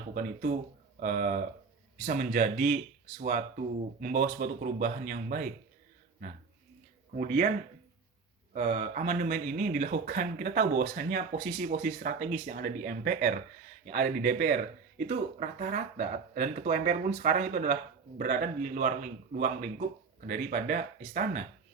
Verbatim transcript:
lakukan itu uh, bisa menjadi suatu membawa suatu perubahan yang baik. Nah, kemudian uh, amandemen ini dilakukan, kita tahu bahwasannya posisi-posisi strategis yang ada di M P R, yang ada di D P R itu rata-rata, dan ketua M P R pun sekarang itu adalah berada di luar ling- luar lingkup daripada istana.